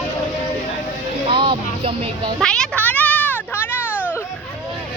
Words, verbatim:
ভাইয়া ধরো ধরো